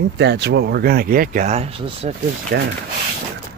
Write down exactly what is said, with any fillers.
I think that's what we're gonna get, guys. Let's set this down.